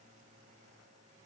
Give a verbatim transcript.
(no speech)